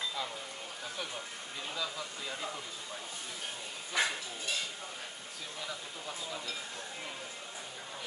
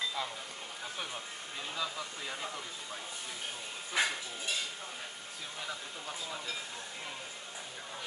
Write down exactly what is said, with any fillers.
あの例えばビルダーさんとやり取りとかいうのをちょっとこう強めな言葉とか出ると。